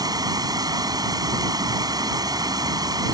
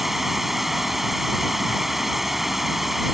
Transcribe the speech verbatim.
(no speech)